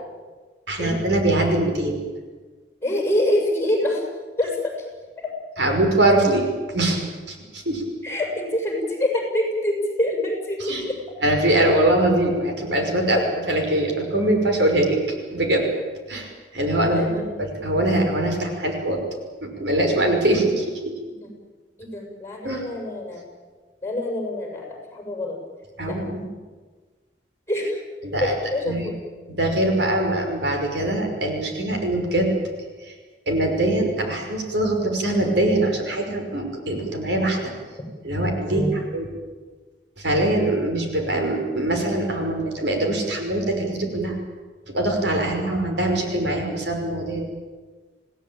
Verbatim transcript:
احنا عندنا بيعدي ميتين. ايه ايه ايه في ايه؟ هموت واكلك. انت خليتيني هنكت انت خليتيني. انا في انا والله العظيم هتبقى اثبات فلكيه، الارقام ما ينفعش اقولها لك بجد. اللي هو انا قلت هو انا هو انا افتح معاك وقت ملناش معنى تاني. ايه ده؟ لا لا لا لا لا لا لا لا لا لا لا لا، في حاجة غلط. أهو. لا. ده ده مش عارفة. ده غير بقى ما بعد كده المشكله انه بجد ماديا ابقى حاسه بتضغط نفسها ماديا عشان حاجه م- مش طبيعيه بحته. اللي هو ليه فعليا مش بيبقى مثلا هم ما يقدروش يتحملوا التكاليف دي كلها، بتبقى ضغط على اهلها وعندها مشاكل معاهم بسبب المواضيع دي.